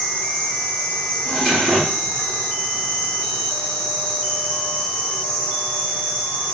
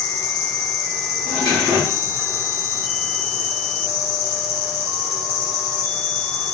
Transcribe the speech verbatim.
(no speech)